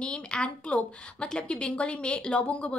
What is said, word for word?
name and clove मतलब कि बंगाली में लवंग